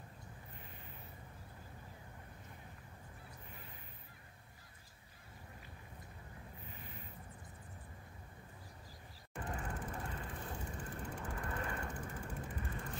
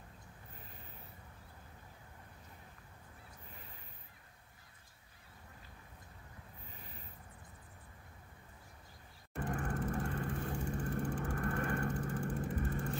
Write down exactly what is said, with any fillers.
(no speech)